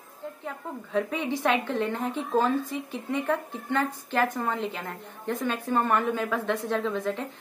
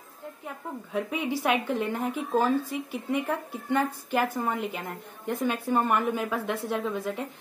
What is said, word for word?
कि आपको घर पे डिसाइड कर लेना है कि कौन सी कितने का कितना क्या सामान लेके आना है। जैसे मैक्सिमम मान लो मेरे पास दस हजार का बजट है